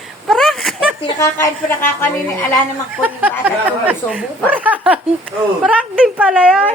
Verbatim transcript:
Prank! Eh, pinakakain pa nakakanin. Ala naman po yung bata. Prank! Prank din pala yan.